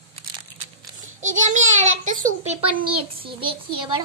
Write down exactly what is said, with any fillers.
এই যে আমি আর একটা সুপে পেপার নিয়েছি, দেখি এবার